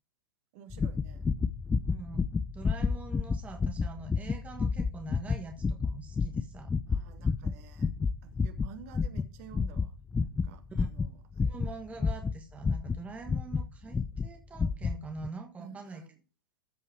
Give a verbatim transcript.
面白いね。うん、ドラえもんのさ、私あの映画の結構長いやつとかも好きでさ。あ、なんかね、漫画でめっちゃ読んだわ。なんか、うん、あの漫画があってさ、なんかドラえもんの海底探検かな、なんかわかんないけど、